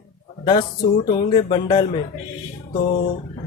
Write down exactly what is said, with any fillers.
दस सूट होंगे बंडल में, तो